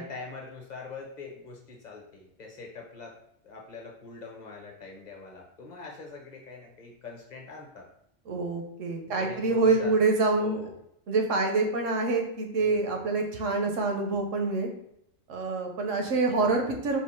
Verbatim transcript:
टायमरनुसार प्रत्येक गोष्टी चालते. त्या सेटअपला आपल्याला कूल डाउन व्हायला टाईम द्यावा लागतो. मग अशा सगळे काही ना काही कन्स्ट्रेंट आणतात. ओके. आणि काहीतरी होईल तुमचा पुढे जाऊन हो. म्हणजे फायदे पण आहेत, की ते आपल्याला एक छान असा अनुभव पण मिळेल. अ, पण असे हॉरर पिक्चर